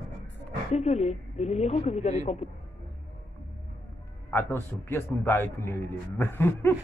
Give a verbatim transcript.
Désolé, le numéro que vous avez composé. Attention, pièce nous barre tout les